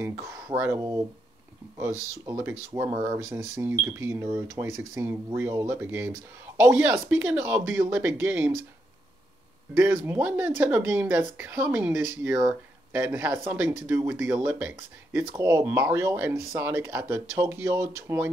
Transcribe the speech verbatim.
incredible uh, Olympic swimmer ever since seeing you compete in the twenty sixteen Rio Olympic Games. Oh yeah, speaking of the Olympic Games, there's one Nintendo game that's coming this year and has something to do with the Olympics. It's called Mario and Sonic at the Tokyo twenty